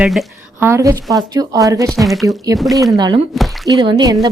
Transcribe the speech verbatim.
blood Rh positive Rh negative எப்படி இருந்தாலும் இது வந்து எந்த